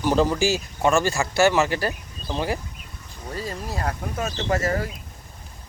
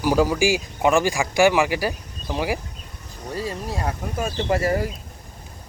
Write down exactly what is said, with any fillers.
মোটামুটি কটা অবধি থাকতে হয় মার্কেটে তোমাকে? ওই এমনি এখন তো হয়তো বাজার ওই